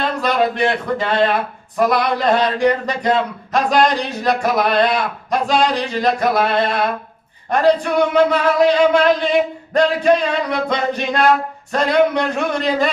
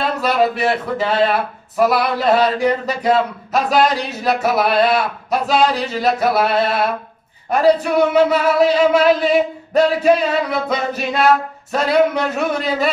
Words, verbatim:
زرد بێ خودایە سەڵاو لە هەردێر دەکەم هەزاریش لە کەڵایە هەزاریش لە کەڵایە ئەرە چوومە ماڵی ئەمالی دەرکەیان بە پەنجینا سەرم بە ژووری